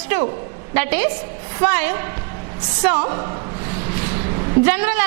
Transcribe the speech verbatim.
two, that is five. So general